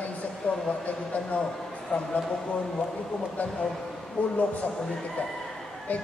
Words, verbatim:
Ang sektor wa kay gitanaw from Labugon, wa iko magtanaw ulok sa politika.